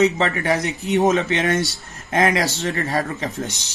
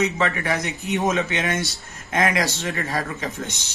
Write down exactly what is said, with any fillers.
but it has a keyhole appearance and associated hydrocephalus.